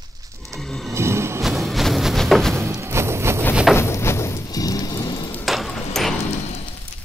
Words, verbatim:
(no speech)